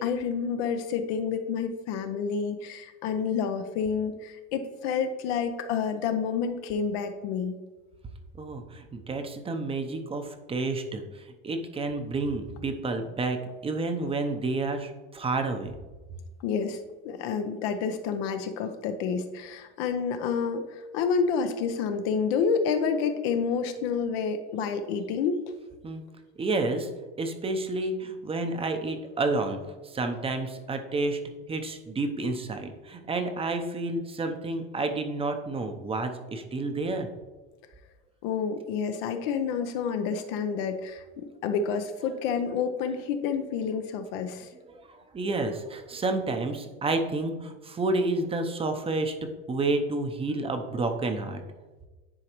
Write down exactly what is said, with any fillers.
I remember sitting with my family and laughing. It felt like uh, the moment came back me. Oh, that's the magic of taste. It can bring people back even when they are far away. Yes, um, that is the magic of the taste. And uh, I want to ask you something. Do you ever get emotional whe- while eating? Hmm. Yes, especially when I eat alone. Sometimes a taste hits deep inside, and I feel something I did not know was still there. Oh, yes, I can also understand that uh, because food can open hidden feelings of us. Yes, sometimes I think food is the softest way to heal a broken heart.